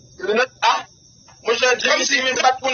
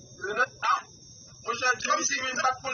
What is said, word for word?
lu nag ah monsieur Djibi Sy mi bat